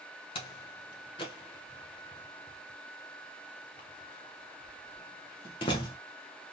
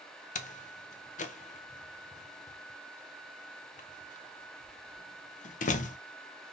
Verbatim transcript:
(no speech)